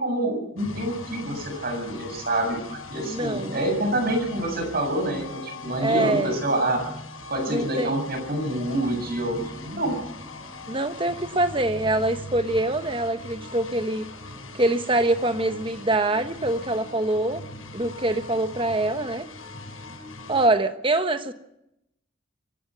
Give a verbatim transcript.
como em que você faria, sabe? Porque assim, não. é exatamente como você falou, né? Tipo, não adianta, é... sei lá, pode ser que daqui a um tempo mude ou. Não. Não tem o que fazer. Ela escolheu, né? Ela acreditou que ele, que ele estaria com a mesma idade, pelo que ela falou, do que ele falou pra ela, né? Olha, eu nessa